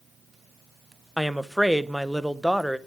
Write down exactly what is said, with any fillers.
I am afraid my little daughter